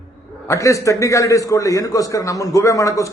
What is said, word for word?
at least technicalities ಕೊಡ್ಲಿ, ಏನಕ್ಕೋಸ್ಕರ ನಮ್ಮನ್ನು ಗುಬೆ ಮಾಡೋಕ್ಕೋಸ್ಕರ